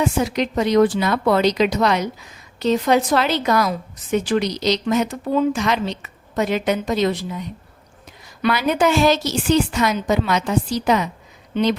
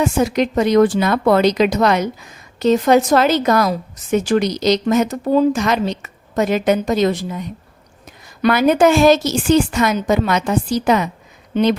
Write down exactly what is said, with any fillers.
Circuit परियोजना पौड़ी गढ़वाल के फलस्वाड़ी गांव से जुड़ी एक महत्वपूर्ण धार्मिक पर्यटन परियोजना है। मान्यता है कि इसी स्थान पर माता सीता ने